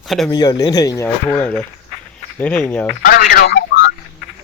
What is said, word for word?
အဲ့ဒါမီရောလင်းနေညာထိုးလိုက်တယ်လင်းနေညာအဲ့ဒါမီတော့